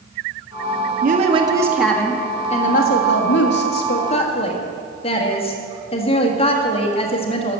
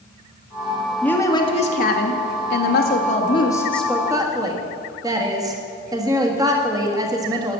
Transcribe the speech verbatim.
Newman went to his cabin, and the muscle called Moose spoke thoughtfully, that is, as nearly thoughtfully as his mental